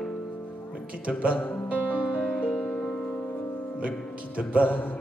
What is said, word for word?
Me quitte pas, me quitte pas.